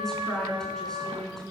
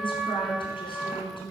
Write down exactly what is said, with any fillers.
Subscribe to Just